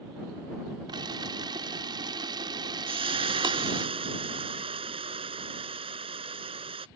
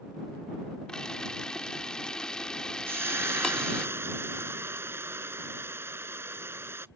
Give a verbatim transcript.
(no speech)